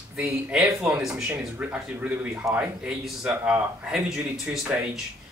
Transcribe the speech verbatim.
The airflow on this machine is re actually really, really high. It uses a, a heavy-duty two-stage